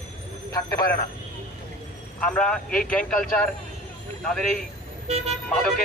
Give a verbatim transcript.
থাকতে পারে না। আমরা এই গ্যাং কালচার, তাদের এই মাদকের